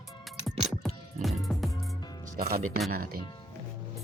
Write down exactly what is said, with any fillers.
Ayan. Kakabit na natin.